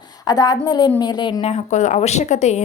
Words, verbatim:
ಅದಾದಮೇಲೆ ಮೇಲೆ ಎಣ್ಣೆ ಹಾಕೋ ಅವಶ್ಯಕತೆ